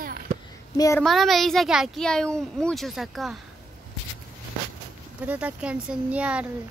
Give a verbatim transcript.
Mi hermana me dice que aquí hay un, muchos acá. Voy a tratar que enseñar.